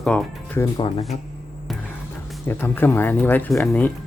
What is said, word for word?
กรอบคืนก่อนนะครับเดี๋ยวทำเครื่องหมายอันนี้ไว้คืออันนี้